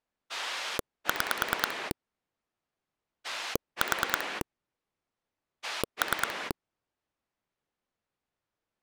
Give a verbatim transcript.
(no speech)